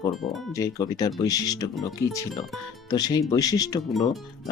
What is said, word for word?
করব যে কবিতার বৈশিষ্ট্যগুলো কি ছিল। তো সেই বৈশিষ্ট্যগুলো